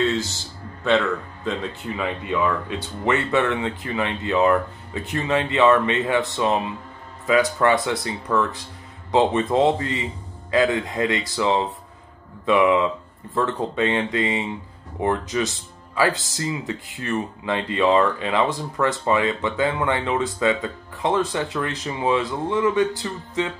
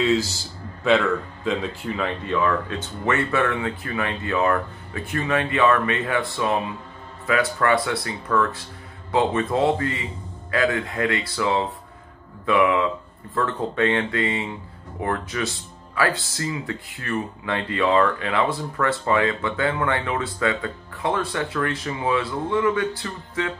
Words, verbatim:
is better than the Q ninety R. It's way better than the Q ninety R. The Q ninety R may have some fast processing perks, but with all the added headaches of the vertical banding, or just, I've seen the Q ninety R and I was impressed by it, but then when I noticed that the color saturation was a little bit too thick,